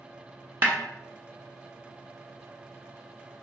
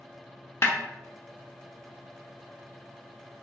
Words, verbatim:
(no speech)